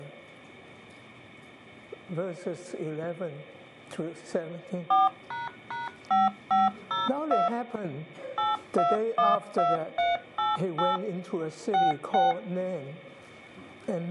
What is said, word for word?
verses eleven to seventeen. Now it happened the day after that he went into a city called Nain, and